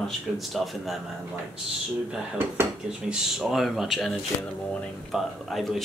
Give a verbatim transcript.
Much good stuff in there, man. Like super healthy, gives me so much energy in the morning. But I literally